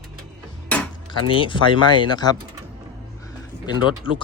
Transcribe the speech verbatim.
คันนี้ไฟไหม้นะครับเป็นรถลูก